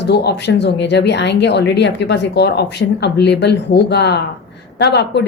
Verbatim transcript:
दो ऑप्शंस होंगे, जब ये आएंगे ऑलरेडी आपके पास एक और ऑप्शन अवेलेबल होगा, तब आपको